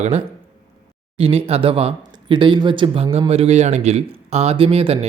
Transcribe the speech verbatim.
ഇനി അഥവാ ഇടയിൽ വച്ച് ഭംഗം വരുകയാണെങ്കിൽ ആദ്യമേ തന്നെ